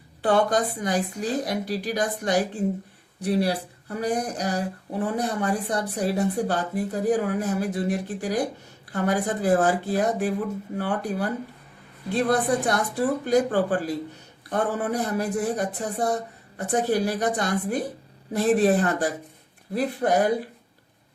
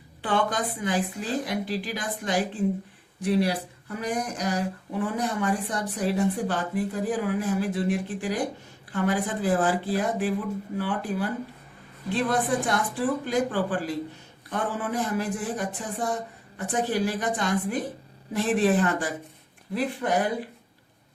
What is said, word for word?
Talk us nicely and treated us like juniors. हमें उन्होंने हमारे साथ सही ढंग से बात नहीं करी और उन्होंने हमें जूनियर की तरह हमारे साथ व्यवहार किया। They would not even give us a chance to play properly, और उन्होंने हमें जो एक अच्छा सा अच्छा खेलने का चांस भी नहीं दिया यहाँ तक। We felt